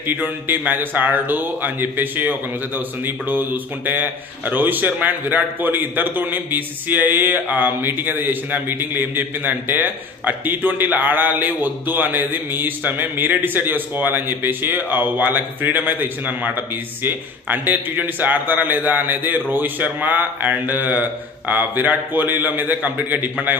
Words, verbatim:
T twenty matches ఆడు అని చెప్పేసి ఒక న్యూస్ అయితే వస్తుంది. ఇప్పుడు చూసుకుంటే రోహిత్ శర్మ అండ్ విరాట్ కోహ్లీ ఇద్దరితో బీసీసీఐ మీటింగ్ అయితే చేసింది. ఆ మీటింగ్ లో ఏం చెప్పిందంటే ఆ టీ ట్వంటీలు ఆడాలి వద్దు అనేది మీ ఇష్టమే, మీరే డిసైడ్ చేసుకోవాలని చెప్పేసి వాళ్ళకి ఫ్రీడమ్ అయితే ఇచ్చింది అనమాట బీసీసీఐ. అంటే టీ ట్వంటీస్ ఆడతారా లేదా అనేది రోహిత్ శర్మ అండ్ విరాట్ కోహ్లీల మీద కంప్లీట్ గా డిపెండ్ అయి